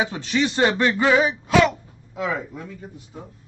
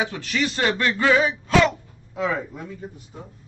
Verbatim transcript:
That's what she said, Big Greg. Ho! All right, let me get the stuff.